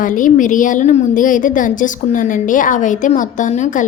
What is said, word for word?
మిరియాలను ముందుగా అయితే దంచేసుకున్నానండి. అవైతే మొత్తాన్ని కలిపి